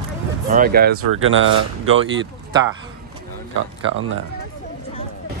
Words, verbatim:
All right, guys, we're gonna go eat ta. Kaon na.